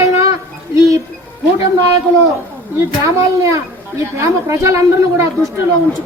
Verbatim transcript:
ఈ కూటమి నాయకులు ఈ గ్రామాలని ఈ గ్రామ ప్రజలందరినీ కూడా దృష్టిలో ఉంచు